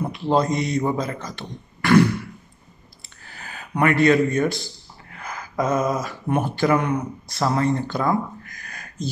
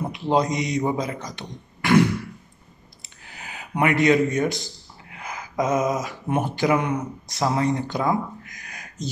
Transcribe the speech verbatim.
warahmatullahi wabarakatuh. My dear viewers, uh, Muhtaram Samain Ikram,